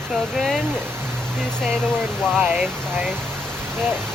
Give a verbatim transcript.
Children who say the word why. Why?